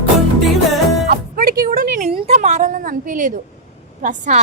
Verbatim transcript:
అప్పటికి కూడా నేను ఇంత మారాలని అనిపించలేదు. ప్రసాద్